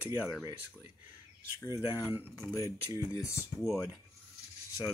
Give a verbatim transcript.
together, basically. Screw down the lid to this wood so